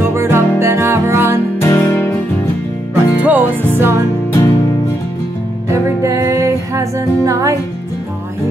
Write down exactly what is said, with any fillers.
Sobered up and I run right towards the sun. Every day has a night.